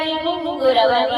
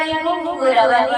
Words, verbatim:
Kung